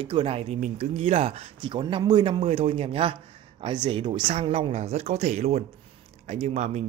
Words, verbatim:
Cái cửa này thì mình cứ nghĩ là chỉ có năm mươi năm mươi thôi anh em nhá. Đấy, để đổi sang long là rất có thể luôn. Đấy, nhưng mà mình